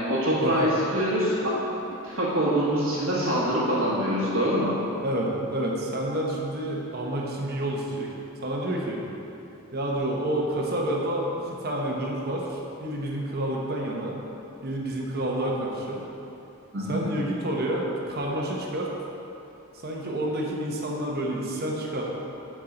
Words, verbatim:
O toprağı istiyoruz. İttifak olduğumuz için de saldırı falan alıyoruz. Doğru mu? Evet, evet. Senden şimdi almak için bir yol isteyecek. Sana diyor ki, ya diyor o kasabada iki tane grup var. Biri bizim krallıktan yana, biri bizim krallığa karşı. Hı Sen hı. diyor git oraya, karmaşa çıkar. Sanki oradaki insanlar böyle isyan çıkar.